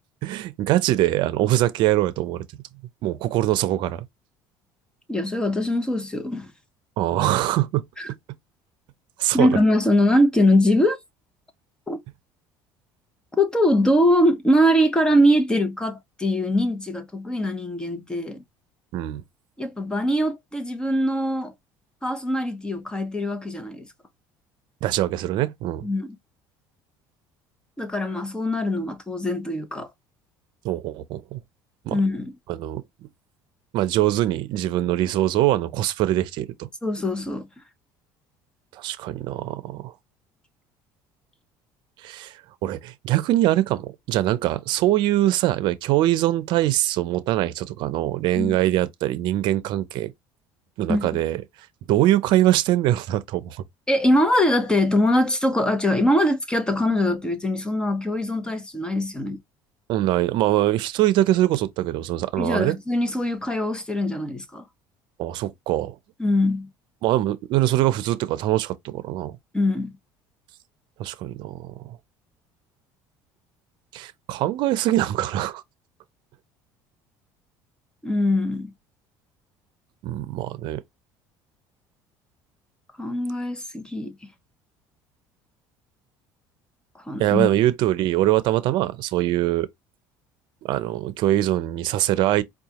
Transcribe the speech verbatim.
ガチで、あの、おふざけ野郎やと思われてると思う。もう心の底から。いや、それ私もそうですよ。ああ。そうなんだ。なんかまあ、その、なんていうの、自分のことをどう周りから見えてるかっていう認知が得意な人間って、うん。やっぱ場によって自分のパーソナリティを変えてるわけじゃないですか。出し分けするね。う。うんん。だからまあ、そうなるのが当然というか。ほうほうほうほう。うまん。あ、あの、まあ、上手に自分の理想像をあのコスプレできていると。そうそうそう。確かにな。俺、逆にあれかも。じゃあなんか、そういうさ、いわゆる共依存体質を持たない人とかのう恋ん。愛であったり人間関係のうん。中で、どういう会話してんだろうなと思う。え、今までだって友達とか、あ、違う、今まで付き合った彼女だって別にそんな共依存体質じゃないですよね。うんない。まあ、一人だけそれこそおったけど、そのさ、あえ、じの、あゃあ普れね。通にそういう会話をしてるんじゃないですか。あ、そっか。うん。まあでも、全然それが普通っていうか楽しかったからな。うん。確かにな。考えすぎなのかな。うん。うん、まあね。考えすぎかいや、まあでな。も言う通り、俺はたまたまそういう、あの、共依存にさせる相